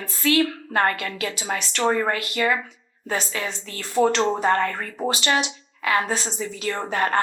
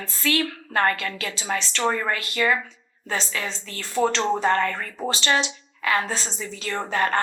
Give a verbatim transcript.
See, now I can get to my story right here. This is the photo that I reposted, and this is the video that